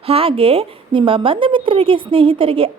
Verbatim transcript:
ಹಾಗೆ ನಿಮ್ಮ ಬಂಧು ಮಿತ್ರರಿಗೆ ಸ್ನೇಹಿತರಿಗೆ